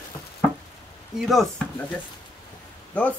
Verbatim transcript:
Y dos, gracias. Dos.